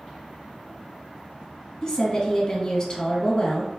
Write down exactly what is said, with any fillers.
He said that he had been used tolerable well,